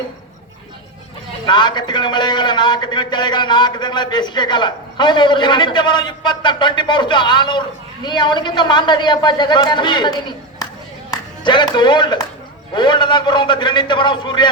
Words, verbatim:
ನಾಲ್ಕು ತಿಂಗಳ ಮಳೆಗಾಲ, ನಾಲ್ಕು ತಿಂಗಳ ಚಳಿಗಾಲ, ನಾಲ್ಕು ತಿಂಗಳ ಬೇಸಿಗೆ ಕಾಲ. ದಿನನಿತ್ಯ ಬರೋ ಇಪ್ಪತ್ತ ಟ್ವೆಂಟಿ ಫೋರ್ ಆಲ್ ಓವರ್. ನೀ ಅವನಿಗಿಂತ ಮಾಂದದಿಯಪ್ಪ, ಜಗತ್ತಿನ ಜಗತ್ತು ಓಲ್ಡ್ ಓಲ್ಡ್ ಅದಾಗ ಬರುವಂತ ದಿನನಿತ್ಯ ಬರೋ ಸೂರ್ಯ